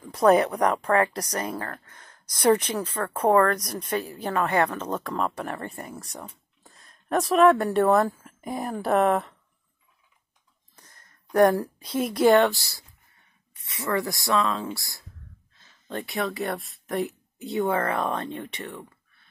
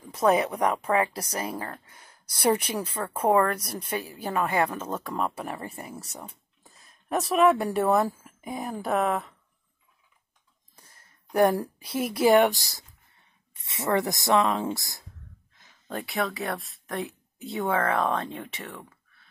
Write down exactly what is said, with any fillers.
play it without practicing or searching for chords and, you know, having to look them up and everything. So that's what I've been doing. And uh, then he gives for the songs, like he'll give the U R L on YouTube.